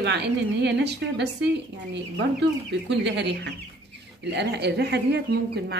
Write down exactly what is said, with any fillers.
مع ان هي ناشفه بس يعني برضو بيكون لها ريحه. الريحه ديت ممكن مع